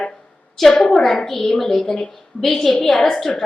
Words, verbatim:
చెప్పుకోవడానికి ఏమీ లేకనే బీజేపీ అరెస్టు